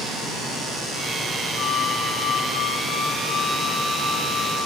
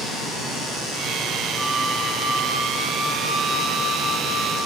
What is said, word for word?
(no speech)